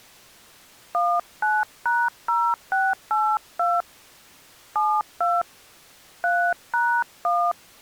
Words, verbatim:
(no speech)